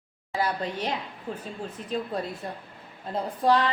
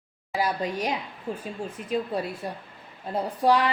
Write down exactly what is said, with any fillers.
ભાઈએ ખુરશી ખુરશી જેવું કરી છે અને સ્વાદ